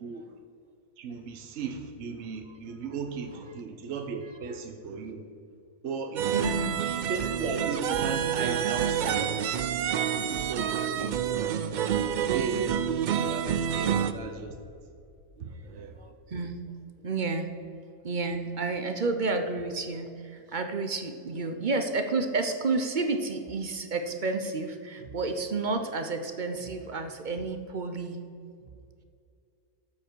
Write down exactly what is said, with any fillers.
So you'll be safe, you'll be you'll be okay to do. It will not be expensive for you. But if you get to a person has eyes outside to solve your problem, then you don't do that. That's just it. Mm, yeah, yeah, I, I totally agree with you. I agree with you. you. Yes, exclu- exclusivity is expensive, but it's not as expensive as any poly